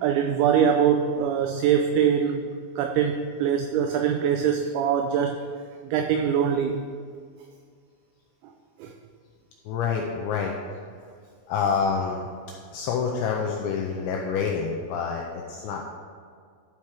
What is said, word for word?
I did worry about uh, safety in certain place, uh, certain places, or just getting lonely. Right, right. Um, Solo travel is really liberating, but it's not